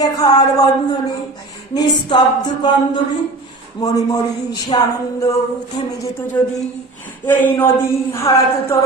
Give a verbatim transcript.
রেখার বন্ধনে নিস্তব্ধ ক্রন্দনে মরিমরি সে আনন্দ থেমে যেত যদি এই নদী হারাতো তোর